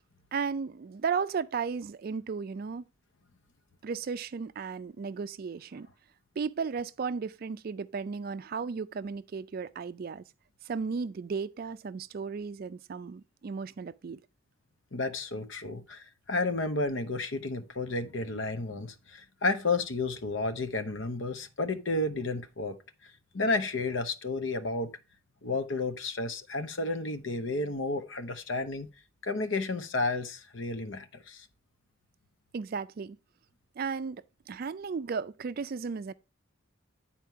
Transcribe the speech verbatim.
And that also ties into, you know, precision and negotiation. People respond differently depending on how you communicate your ideas. Some need data, some stories, and some emotional appeal. That's so true. I remember negotiating a project deadline once. I first used logic and numbers, but it uh, didn't work. Then I shared a story about workload stress, and suddenly they were more understanding. Communication styles really matters. Exactly. And handling uh, criticism is a